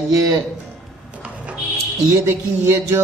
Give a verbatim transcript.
ये ये देखिए, ये जो